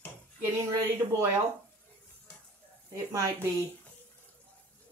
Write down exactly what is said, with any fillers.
getting ready to boil. It might be